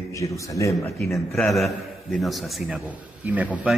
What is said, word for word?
Jerusalém, aqui na entrada de nossa sinagoga. E me acompanhe.